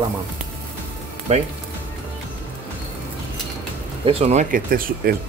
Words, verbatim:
mano. ¿Ven? Eso no es que esté,